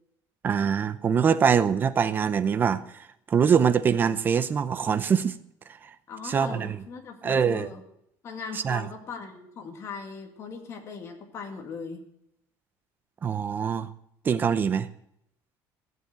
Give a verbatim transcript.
อ่าผมไม่ค่อยไปแต่ผมถ้าไปงานแบบนี้ป่ะผมรู้สึกมันจะเป็นงานเฟสมากกว่าคอน อ๋อ ชอเออบอะไรน่าจะเออเฟสเวอร์ไปงานกใช่ลางก็ไปของไทยโพลีแคทอะไรอย่างเงี้ยก็ไปหมดเลยอ๋อติงเกาหลีไหม